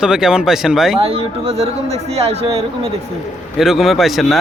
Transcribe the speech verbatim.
তবে কেমন পাইছেন ভাই? ভাই ইউটিউবে যেরকম দেখছি আইসো এরকমই দেখছি। এরকমই পাইছেন না?